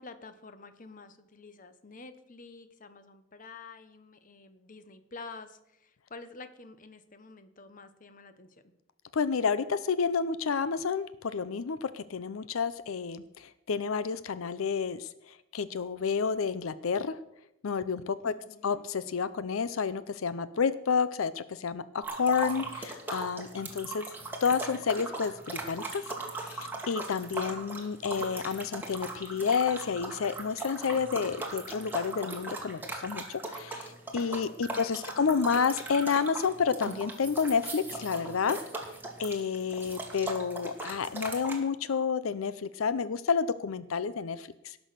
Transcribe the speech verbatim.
plataforma que más utilizas? ¿Netflix, Amazon Prime, eh, Disney Plus? ¿Cuál es la que en este momento más te llama la atención? Pues mira, ahorita estoy viendo mucha Amazon por lo mismo, porque tiene muchas, eh, tiene varios canales que yo veo de Inglaterra. Me volví un poco ex- obsesiva con eso. Hay uno que se llama BritBox, hay otro que se llama Acorn. ah, entonces, todas son series pues británicas. Y también eh, Amazon tiene P B S y ahí se muestran series de, de otros lugares del mundo que me gustan mucho. Y, y pues es como más en Amazon, pero también tengo Netflix, la verdad. Eh, pero ah, no veo mucho de Netflix, ¿sabes? Me gustan los documentales de Netflix.